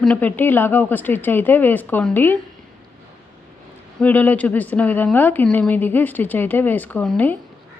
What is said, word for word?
పెట్టి ఇలాగా ఒక స్టిచ్ అయితే వేసుకోండి. వీడియోలో చూపిస్తున్న విధంగా కింద మీదికి స్టిచ్ అయితే వేసుకోండి.